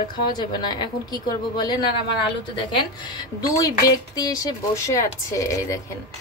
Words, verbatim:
খাওয়া যাবে না। এখন কি করব বলেন। আর আমার আলুতে দেখেন দুই ব্যক্তি এসে বসে আছে, এই দেখেন